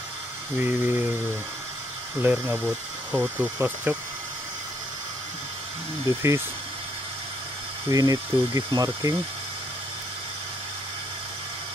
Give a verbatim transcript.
we will learn about how to fast choke the fish. We need to give marking